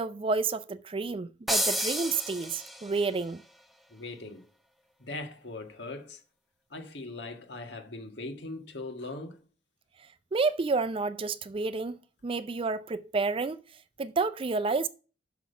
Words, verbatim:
The voice of the dream, but the dream stays waiting. Waiting. That word hurts. I feel like I have been waiting too long. Maybe you are not just waiting, maybe you are preparing without realizing.